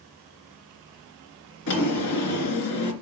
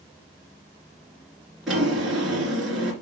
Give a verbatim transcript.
(no speech)